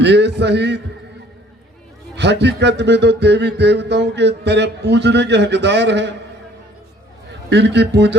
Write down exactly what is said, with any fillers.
ये शहीद हकीकत में तो देवी देवताओं के तरफ पूजने के हकदार हैं। इनकी पूजा